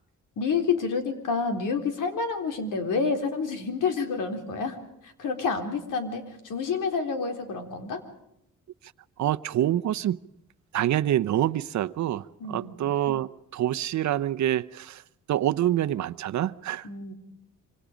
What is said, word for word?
네 얘기 들으니까 뉴욕이 살만한 곳인데 왜 사람들이 힘들다 그러는 거야? 그렇게 안 비싼데 중심에 살려고 해서 그런 건가? 어, 좋은 곳은 당연히 너무 비싸고, 어, 음, 또 도시라는 게 또 어두운 면이 많잖아? 음.